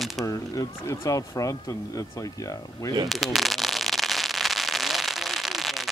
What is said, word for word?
For it's it's out front and it's like yeah, wait yeah. until the end.